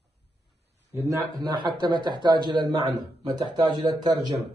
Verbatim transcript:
قلنا هنا حتى ما تحتاج إلى المعنى، ما تحتاج إلى الترجمة.